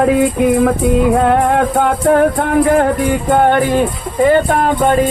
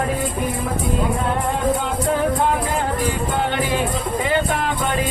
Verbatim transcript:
बड़ी कीमती है सत्संग दी कड़ी, ये तां बड़ी